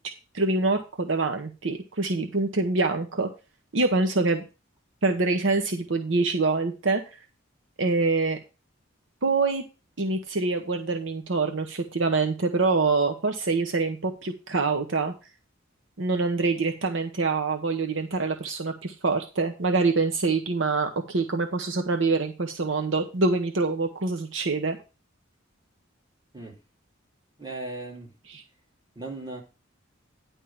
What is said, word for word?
trovi un orco davanti, così di punto in bianco, io penso che perderei i sensi tipo dieci volte e poi inizierei a guardarmi intorno effettivamente, però forse io sarei un po' più cauta, non andrei direttamente a voglio diventare la persona più forte, magari penserei prima, ok, come posso sopravvivere in questo mondo, dove mi trovo, cosa succede. Mm. Eh, non,